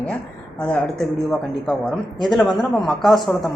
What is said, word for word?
அது அடுத்த வீடியோவாக கண்டிப்பாக வரும். இதில் வந்து நம்ம மக்காசோளத்தை